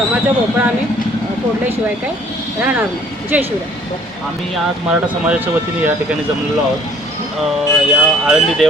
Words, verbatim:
माझा भोपळा आम्ही फोडल्याशिवाय काय राहणार नाही. जय शिवराय. आम्ही आज मराठा समाजाच्या वतीने या ठिकाणी जमलेलो आहोत. या आळंदी देव